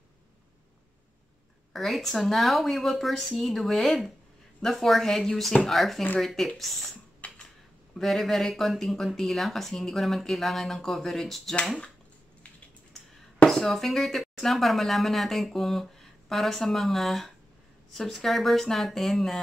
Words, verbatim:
Alright, so now we will proceed with the forehead using our fingertips. Very, very konting-konti lang kasi hindi ko naman kailangan ng coverage dyan. So, fingertips lang para malaman natin kung para sa mga subscribers natin na